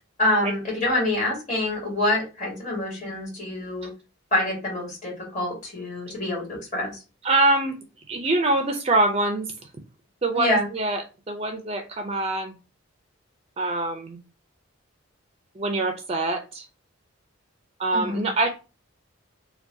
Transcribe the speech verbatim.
Um, if you don't mind me asking, what kinds of emotions do you find it the most difficult to to be able to express? Um, you know, the strong ones, the ones Yeah. that the ones that come on, um, when you're upset. Um, no, Mhm. I